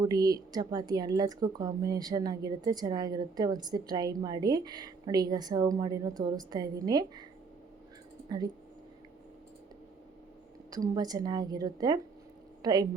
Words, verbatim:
ಪೂರಿ ಚಪಾತಿ ಎಲ್ಲದಕ್ಕೂ ಕಾಂಬಿನೇಷನ್ ಆಗಿರುತ್ತೆ, ಚೆನ್ನಾಗಿರುತ್ತೆ. ಒಂದ್ಸತಿ ಟ್ರೈ ಮಾಡಿ ನೋಡಿ. ಈಗ ಸರ್ವ್ ಮಾಡಿನೂ ತೋರಿಸ್ತಾ ಇದ್ದೀನಿ ನೋಡಿ, ತುಂಬ ಚೆನ್ನಾಗಿರುತ್ತೆ. ಟ್ರೈ